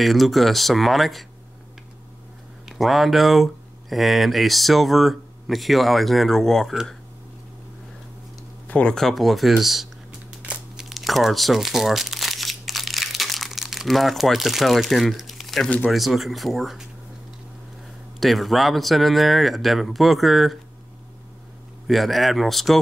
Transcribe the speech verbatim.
a Luka Samanic, Rondo, and a silver Nickeil Alexander-Walker. Pulled a couple of his cards so far. Not quite the Pelican everybody's looking for. David Robinson in there. We got Devin Booker. We got Admiral Schofield.